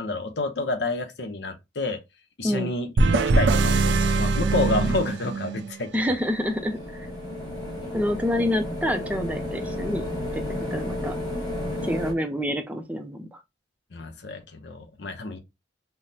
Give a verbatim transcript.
なんだろう、弟が大学生になって一緒に行きたいとか、まあ、向こうが思うかどうかは別だけどあの大人になった兄弟と一緒に出てきたらまた違う面も見えるかもしれないもんな。まあそうやけど、まあ多分